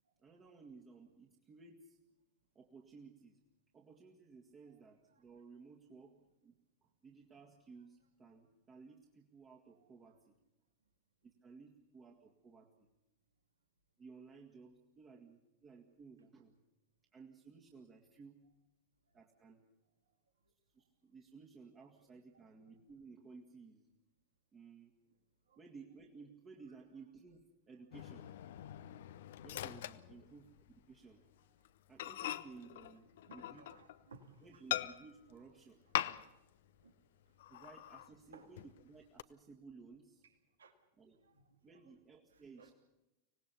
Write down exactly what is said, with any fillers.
Another one is um it creates opportunities. Opportunities in the sense that the remote work, digital skills can can lift people out of poverty. It can lift people out of poverty. The online jobs, those are the those are the things that can, and the solutions I feel that can the solution how society can reduce inequality is mm, when they when, im- when there's an improved education, when there is an improved education, and also when there is um, reduce when there is reduced corruption, provide accessible when they provide accessible loans, um, when the healthcare is